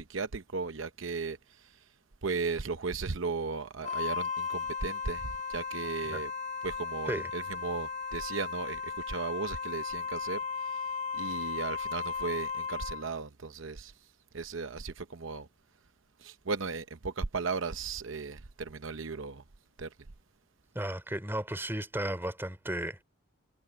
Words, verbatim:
psiquiátrico, ya que pues los jueces lo hallaron incompetente, ya que pues como sí. él mismo decía, no escuchaba voces que le decían qué hacer y al final no fue encarcelado. Entonces ese así fue como, bueno, en, en pocas palabras eh, terminó el libro Terry. Ah, ok, no, pues sí está bastante